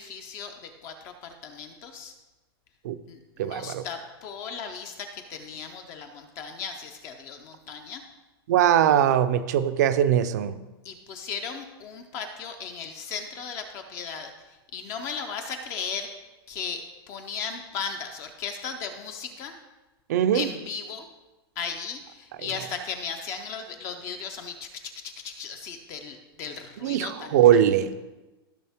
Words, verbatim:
edificio de cuatro apartamentos. Uh, qué bárbaro. Nos tapó la vista que teníamos de la montaña, así es que adiós montaña. Wow, me choca que hacen eso. Y pusieron un patio en el centro de la propiedad. Y no me lo vas a creer que ponían bandas, orquestas de música uh-huh. en vivo ahí. Ay, y hasta que me hacían los, los vidrios a mí, así, del, del ruido. Híjole.